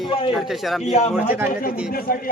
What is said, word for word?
अर्थशराम मोर्चे काढण्यात येते।